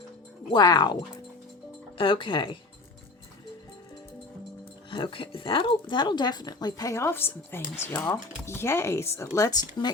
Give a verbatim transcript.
Wow. Okay. Okay, that'll that'll definitely pay off some things, y'all. Yay. So let's make